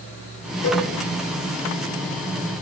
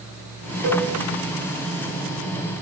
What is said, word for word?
(no speech)